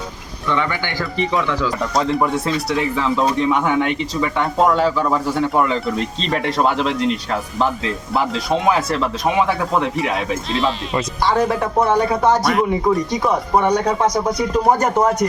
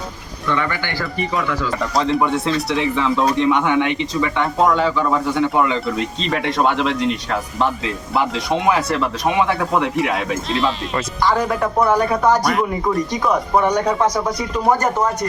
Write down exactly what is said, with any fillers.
তোরা বেটা এসব কি করতেছস? কদিন পর যে সেমিস্টার এক্সাম, তো ওটি মাথা নাই কিছু বেটা, পড়ালেখা করবার জন্য পড়ালেখা করবি। কি বেটা এসব আজেবাজে জিনিস খাস? বাদ দে বাদ দে, সময় আছে বাদ দে, সময় থাকতে পদে ফিরে আয় ভাই, বাদ দে। আরে বেটা পড়ালেখা তো আজীবনই করি, কি কর? পড়ালেখার পাশাপাশি একটু মজা তো আছে।